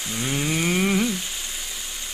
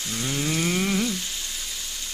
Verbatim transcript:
Mm-hmm.